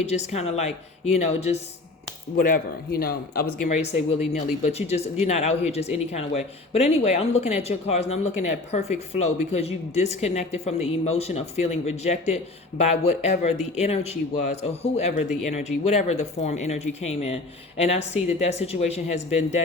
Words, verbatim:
just kind of like, you know, just whatever, you know, I was getting ready to say willy-nilly, but you just, you're not out here just any kind of way. But anyway, I'm looking at your cards and I'm looking at perfect flow, because you disconnected from the emotion of feeling rejected by whatever the energy was, or whoever the energy, whatever the form energy came in. And I see that that situation has been dead.